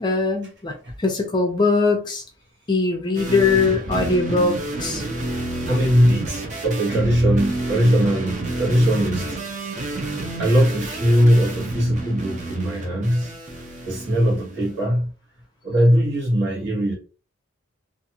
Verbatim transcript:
Uh, like physical books, e-reader, audiobooks. I'm a bit of a tradition traditional traditionalist. I love the feel of a physical book in my hands, the smell of the paper, but I do use my e